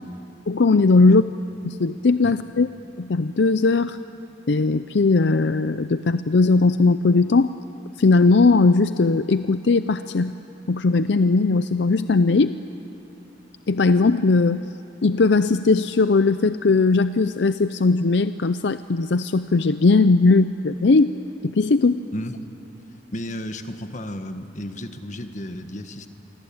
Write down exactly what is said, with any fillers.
Pourquoi on est dans le lot de se déplacer, de faire deux heures et puis euh, de perdre deux heures dans son emploi du temps pour finalement euh, juste euh, écouter et partir. Donc j'aurais bien aimé recevoir juste un mail. Et par exemple, euh, ils peuvent insister sur le fait que j'accuse réception du mail, comme ça ils assurent que j'ai bien lu le mail, et puis c'est tout. Mmh. Mais euh, je comprends pas, euh, et vous êtes obligé d'y assister.